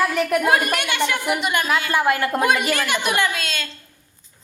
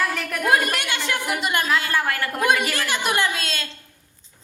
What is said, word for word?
लेकर नाटला वाय नको म्हणलं घे म्हणलं तुला मी